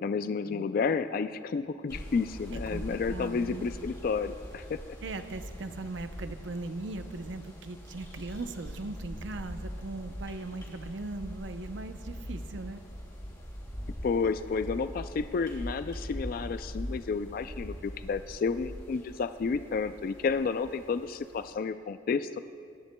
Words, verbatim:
no mesmo mesmo lugar, aí fica um pouco difícil, né, é Fica melhor talvez ir para o complicado. escritório. É, até se pensar numa época de pandemia, por exemplo, que tinha crianças junto em casa, com o pai e a mãe trabalhando, aí é mais difícil, né. Pois, pois, eu não passei por nada similar assim, mas eu imagino, viu, que deve ser um um desafio e tanto. E querendo ou não, tem toda a situação e o contexto,